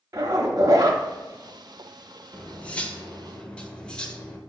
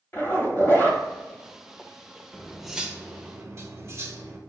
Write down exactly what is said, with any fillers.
(no speech)